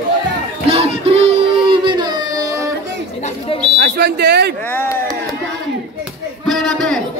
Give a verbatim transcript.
Last three minutes. Last one, Dave. Penalty.